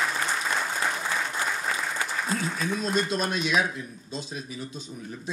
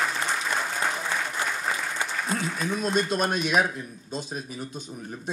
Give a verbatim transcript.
En un momento van a llegar, en dos, tres minutos, un